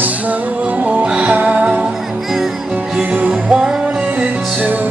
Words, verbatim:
know how you wanted it to